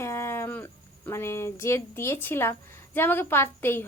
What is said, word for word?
মানে জেদ দিয়েছিলাম যে আমাকে পারতেই